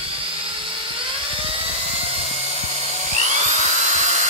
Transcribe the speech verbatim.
(no speech)